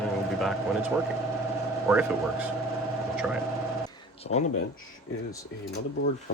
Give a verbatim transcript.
and we'll be back when it's working. Or if it works. We'll try it. So on the bench is a motherboard from